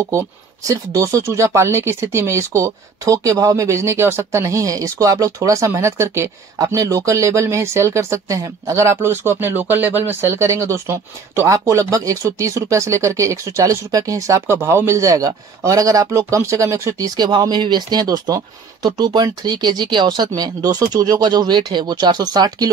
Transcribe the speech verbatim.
को सिर्फ दो सौ चूजा पालने की स्थिति में इसको थोक के भाव में बेचने की आवश्यकता नहीं है। इसको आप लोग थोड़ा सा मेहनत करके अपने लोकल लेवल में ही सेल कर सकते हैं। अगर आप लोग इसको अपने लोकल लेवल में सेल करेंगे दोस्तों तो आपको लगभग एक सौ तीस रुपए से लेकर के एक सौ चालीस रुपए के हिसाब का भाव मिल जाएगा। और अगर आप लोग कम से कम एक सौ तीस के भाव में भी बेचते हैं दोस्तों तो टू पॉइंट थ्री केजी के औसत में दो सौ चूजों का जो वेट है वो चार सौ साठ किलो